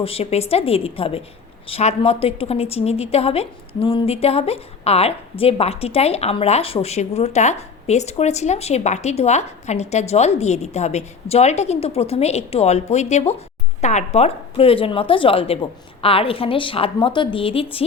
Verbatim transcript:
সর্ষে পেস্টটা দিয়ে দিতে হবে। স্বাদ মতো একটুখানি চিনি দিতে হবে, নুন দিতে হবে, আর যে বাটিটাই আমরা সর্ষে গুঁড়োটা পেস্ট করেছিলাম সেই বাটি ধোয়া খানিকটা জল দিয়ে দিতে হবে। জলটা কিন্তু প্রথমে একটু অল্পই দেব, তারপর প্রয়োজন মতো জল দেব। আর এখানে স্বাদ মতো দিয়ে দিচ্ছি